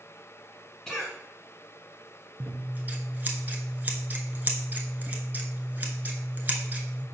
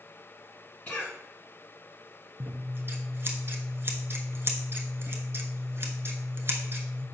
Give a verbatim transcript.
(no speech)